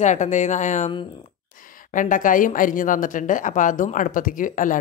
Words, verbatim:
ചേട്ടൻ്റെ വെണ്ടക്കായും അരിഞ്ഞ് തന്നിട്ടുണ്ട്. അപ്പോൾ അതും അടുപ്പത്തേക്ക് അല്ല